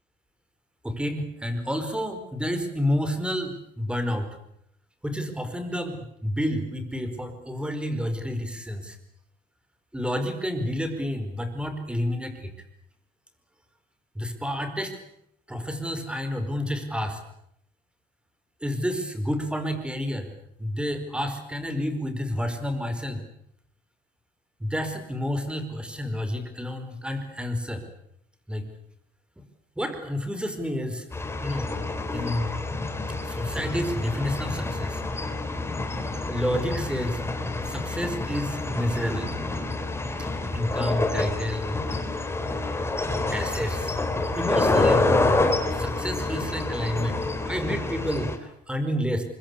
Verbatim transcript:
Okay, and also there is emotional burnout, which is often the bill we pay for overly logical decisions. Logic can delay pain but not eliminate it. The smartest professionals I know don't just ask, is this good for my career? They ask, can I live with this version of myself? That's an emotional question logic alone can't answer. Like, what confuses me is, you know, in society's definition of success, logic says success is measurable. Income, title, assets. Emotionally, success feels like alignment. I meet people earning less